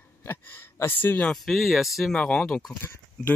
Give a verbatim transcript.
assez bien fait et assez marrant. Donc de